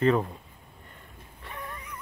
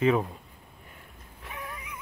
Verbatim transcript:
hero.